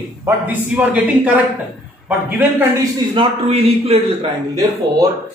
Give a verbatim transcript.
But this you are getting correct. But given condition is not true in equilateral triangle. Therefore,